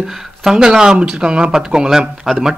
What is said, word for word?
சங்கம்லாம் ஆரம்பிச்சிருக்காங்களா பார்த்துக்கோங்களேன். அது மட்டும்